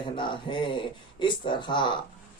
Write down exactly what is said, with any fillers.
रहना है। इस तरह